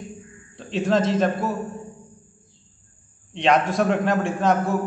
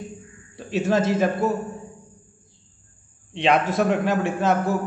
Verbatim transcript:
तो इतना चीज़ आपको याद तो सब रखना, बट इतना आपको